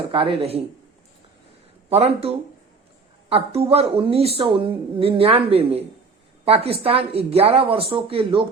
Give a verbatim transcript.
सरकारें रहीं, परंतु अक्टूबर उन्नीस सौ निन्यानवे में पाकिस्तान ग्यारह वर्षों के लोक